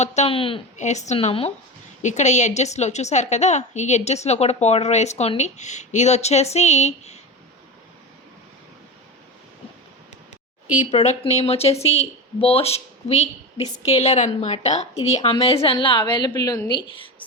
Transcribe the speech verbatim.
మొత్తం వేస్తున్నాము. ఇక్కడ ఈ ఎడ్జెస్లో చూసారు కదా, ఈ ఎడ్జెస్లో కూడా పౌడర్ వేసుకోండి. ఇది వచ్చేసి ఈ ప్రోడక్ట్ నేమ్ వచ్చేసి బోష్ క్విక్ డిస్కేలర్ అనమాట. ఇది అమెజాన్లో అవైలబుల్ ఉంది.